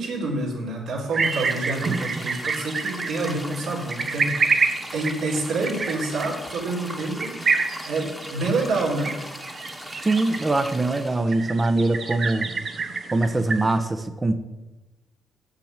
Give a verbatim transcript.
sentido mesmo, né? Até a forma que alguém alimenta sempre tem a ver com sabor. Então, é, é estranho pensar, ao mesmo tempo é bem legal, né? Sim, eu acho bem legal isso, a maneira como, como essas massas se